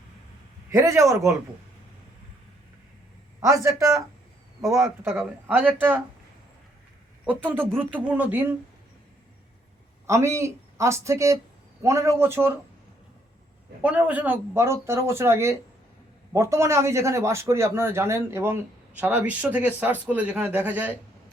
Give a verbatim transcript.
হেরে যাওয়ার গল্প। আজ একটা বাবা একটু তাকাবে, আজ একটা অত্যন্ত গুরুত্বপূর্ণ দিন। আমি আজ থেকে পনেরো বছর পনেরো বছর না বারো তেরো বছর আগে, বর্তমানে আমি যেখানে বাস করি আপনারা জানেন, এবং সারা বিশ্ব থেকে সার্চ করলে যেখানে দেখা যায়